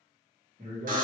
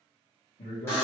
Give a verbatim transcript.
Here we go.